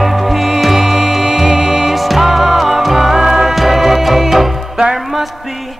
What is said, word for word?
Peace of mind. There must be